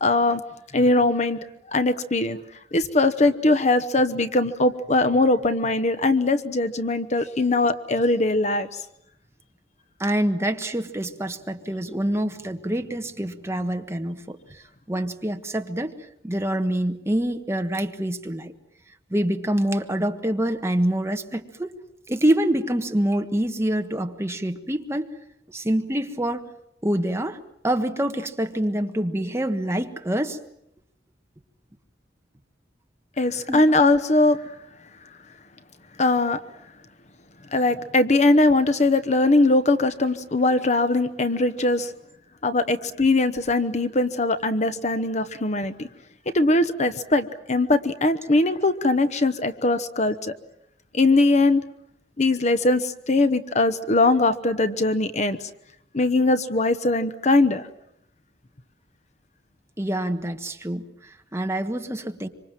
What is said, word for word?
uh, environment, and experience. This perspective helps us become op- uh, more open minded and less judgmental in our everyday lives. And that shift is perspective is one of the greatest gift travel can offer. Once we accept that there are many uh, right ways to live, we become more adaptable and more respectful. It even becomes more easier to appreciate people simply for who they are, uh, without expecting them to behave like us. Yes, and also uh, like at the end I want to say that learning local customs while traveling enriches our experiences and deepens our understanding of humanity. It builds respect, empathy, and meaningful connections across culture. In the end, these lessons stay with us long after the journey ends, making us wiser and kinder. Yeah, that's true. And I was also thinking